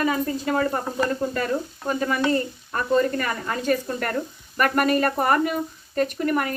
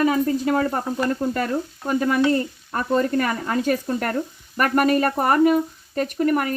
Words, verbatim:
అనిపించిన వాళ్ళు పాపం కొనుక్కుంటారు, కొంతమంది ఆ కోరికని అని చేసుకుంటారు. బట్ మనం ఇలా కార్న్ తెచ్చుకుని మనం